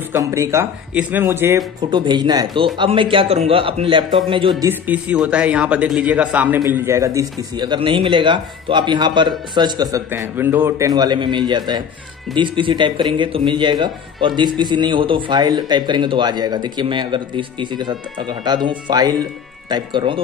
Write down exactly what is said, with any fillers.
Company का, इसमें मुझे फोटो भेजना है। तो अब मैं क्या करूंगा, अपने लैपटॉप में जो दिस पीसी होता है यहाँ पर देख लीजिएगा, सामने मिल जाएगा दिस पीसी। अगर नहीं मिलेगा तो आप यहाँ पर सर्च कर सकते हैं, विंडो टेन वाले में मिल जाता है। दिस पीसी टाइप करेंगे तो मिल जाएगा, और दिस पीसी नहीं हो तो फाइल टाइप करेंगे तो आ जाएगा। देखिए मैं अगर दिस पीसी के साथ अगर हटा दूं, फाइल टाइप कर रहा हूँ तो